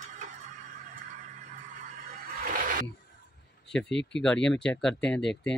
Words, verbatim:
शफीक की गाड़ियाँ भी चेक करते हैं, देखते हैं।